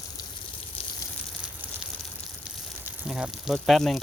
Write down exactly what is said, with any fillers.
นี่ครับรถแป๊บหนึ่ง